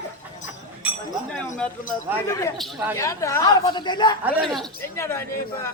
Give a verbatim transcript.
என்னடா நீ